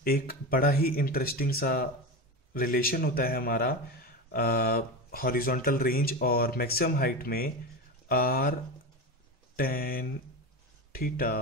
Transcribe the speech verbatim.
एक बड़ा ही इंटरेस्टिंग सा रिलेशन होता है हमारा हॉरिजॉन्टल रेंज और मैक्सिमम हाइट में आर टेन थीटा